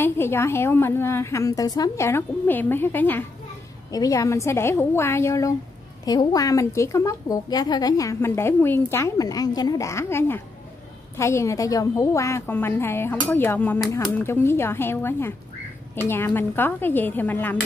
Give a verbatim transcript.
Thì giò heo mình hầm từ sớm giờ nó cũng mềm hết cả nhà. Thì bây giờ mình sẽ để hủ qua vô luôn. Thì hủ qua mình chỉ có móc ruột ra thôi cả nhà. Mình để nguyên trái mình ăn cho nó đã cả nhà. Thay vì người ta dồn hủ qua, còn mình thì không có dồn mà mình hầm chung với giò heo cả nhà. Thì nhà mình có cái gì thì mình làm